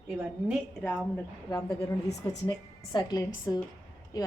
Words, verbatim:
ఇవన్నీ రామ్ రామ్ దగ్గర నుండి తీసుకొచ్చినాయి సక్లెంట్స్.